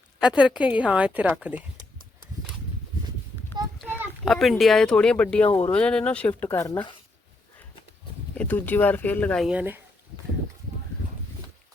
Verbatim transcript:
ਇੱਥੇ ਰੱਖੇਗੀ? ਹਾਂ ਇੱਥੇ ਰੱਖ ਦੇ। ਆ ਪਿੰਡੀਆਂ ਇਹ ਥੋੜੀਆਂ ਵੱਡੀਆਂ ਹੋਰ ਹੋ ਜਾਣੇ ਨਾ, ਸ਼ਿਫਟ ਕਰਨਾ। ਇਹ ਦੂਜੀ ਵਾਰ ਫੇਰ ਲਗਾਈਆਂ ਨੇ।